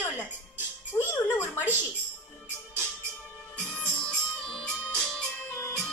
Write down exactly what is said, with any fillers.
உயிர் உள்ள ஒரு மனுஷி.